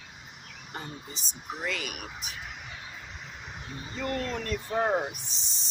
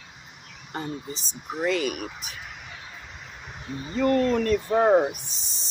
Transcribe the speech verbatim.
and this great universe.